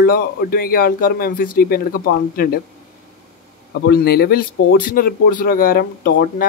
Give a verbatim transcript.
ഉള്ള ഒട്ടുമിക്ക ആൾക്കാർ മെംഫിസ് ഡിപ്പൈൻ്റെ അടുത്ത് പറഞ്ഞിട്ടുണ്ട്. അപ്പോൾ നിലവിൽ സ്പോർട്സിൻ്റെ റിപ്പോർട്ട്സ് പ്രകാരം ടോട്ടൻഹാം